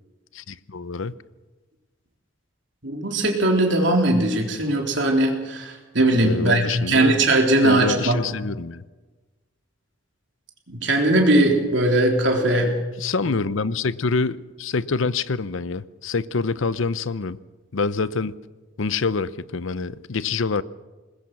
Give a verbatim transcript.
fiziki olarak. Bu sektörde devam mı edeceksin yoksa hani ne bileyim Onun belki kendi dışında çaycını sigara içmeyi açmak, seviyorum yani. kendine bir böyle kafe. Hiç sanmıyorum, ben bu sektörü sektörden çıkarım ben ya. Sektörde kalacağımı sanmıyorum. Ben zaten bunu şey olarak yapıyorum, hani geçici olarak